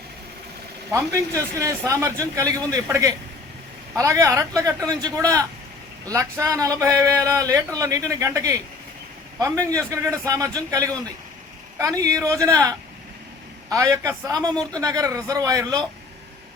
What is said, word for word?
Pumping చేసుకునే సామర్థ్యం కలిగి ఉంది ఇప్పటికే. అలాగే అరట్లకట్ట నుంచి కూడా లక్ష నలభై వేల లీటర్ల నీటిని గంటకి పంపింగ్ చేసుకునేటువంటి సామర్థ్యం కలిగి ఉంది. కానీ ఈ రోజున ఆ యొక్క సామమూర్తి నగర్ రిజర్వాయర్లో